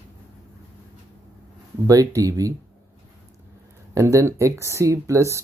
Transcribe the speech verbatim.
by T B, and then xc plus